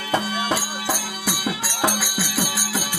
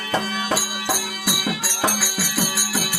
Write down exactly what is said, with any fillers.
(no speech)